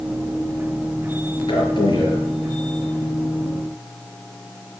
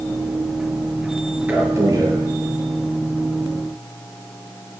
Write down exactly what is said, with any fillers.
Capture